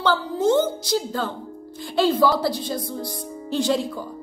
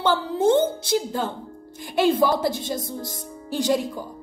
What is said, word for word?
uma multidão em volta de Jesus em Jericó.